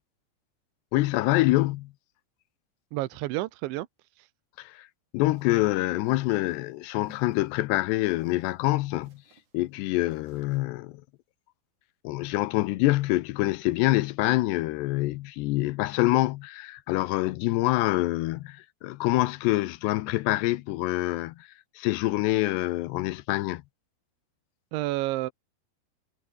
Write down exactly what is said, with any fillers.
Oui, ça va, Elio? Bah, très bien, très bien. Donc, euh, moi, je me, je suis en train de préparer euh, mes vacances. Et puis, euh, bon, j'ai entendu dire que tu connaissais bien l'Espagne, euh, et puis, et pas seulement. Alors, euh, dis-moi, euh, euh, comment est-ce que je dois me préparer pour euh, ces journées euh, en Espagne?